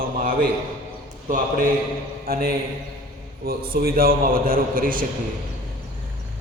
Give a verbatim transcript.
આવે તો આપણે આને સુવિધાઓમાં વધારો કરી શકીએ.